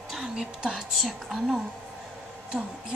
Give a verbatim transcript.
Tam je ptáček, ano. Tam